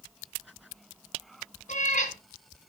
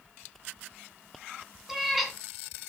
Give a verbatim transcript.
(no speech)